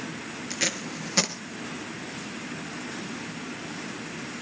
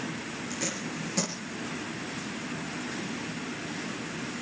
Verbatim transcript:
(no speech)